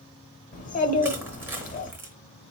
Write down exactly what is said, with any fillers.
Aduh.